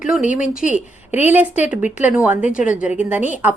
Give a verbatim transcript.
నియమించి real estate బిట్లను అందించడం జరిగిందని